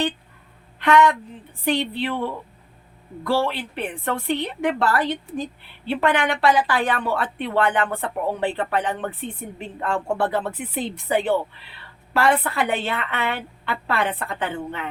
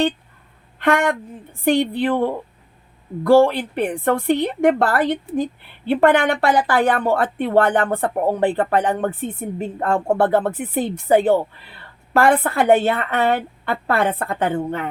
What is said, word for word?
have saved you, go in peace. So see, diba, yung, yung pananampalataya mo at tiwala mo sa poong may kapal ang magsisilbing, uh, kumbaga magsisave sa'yo para sa kalayaan at para sa katarungan.